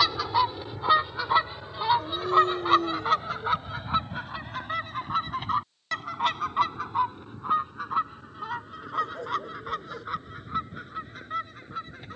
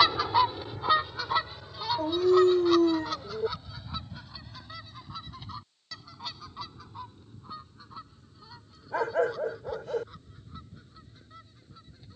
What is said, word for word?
(no speech)